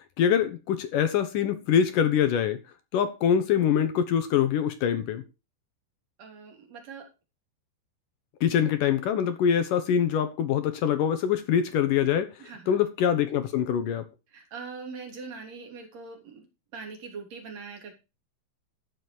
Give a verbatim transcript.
कि अगर कुछ ऐसा सीन फ्रीज कर दिया जाए, तो आप कौन से मोमेंट को चूज़ करोगे उस टाइम पे? अ, मतलब किचन के टाइम का मतलब कोई ऐसा सीन जो आपको बहुत अच्छा लगा हो, वैसे कुछ फ्रीज कर दिया जाए, हाँ, तो हाँ। मतलब क्या देखना पसंद करोगे आप? अ, मैं जो नानी मेरे को उम, पानी की रोटी बनाया कर